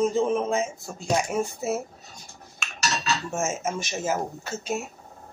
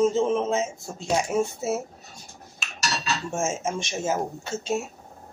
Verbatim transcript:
ain't doing all that, so we got instant. But I'm gonna show y'all what we cooking.